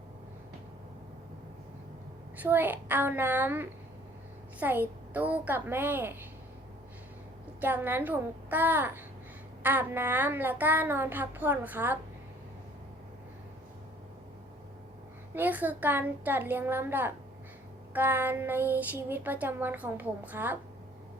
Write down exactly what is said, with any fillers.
ช่วยเอาน้ำใส่ตู้กับแม่จากนั้นผมก็อาบน้ำแล้วก็นอนพักผ่อนครับนี่คือการจัดเรียงลำดับการในชีวิตประจำวันของผมครับ